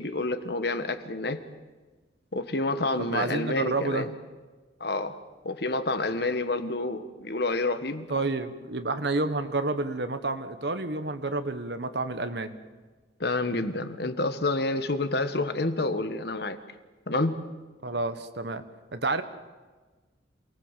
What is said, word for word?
بيقول لك ان هو بيعمل اكل هناك، وفي طب مطعم ما عايزين الماني نجربه كمان. ده. اه، وفي مطعم الماني برضو بيقولوا عليه رهيب. طيب يبقى احنا يوم هنجرب المطعم الإيطالي ويوم هنجرب المطعم الألماني. تمام جدا. انت اصلا يعني شوف انت عايز تروح امتى وقول لي انا معاك. تمام. خلاص تمام. انت عارف